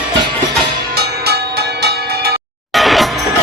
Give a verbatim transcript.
(no speech)